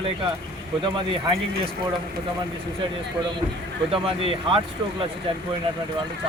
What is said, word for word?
లేక కొంతమంది హ్యాంగింగ్ చేసుకోవడం, కొంతమంది సూసైడ్ చేసుకోవడం, కొంతమంది హార్ట్ స్ట్రోక్లు వచ్చి చనిపోయినటువంటి వాళ్ళు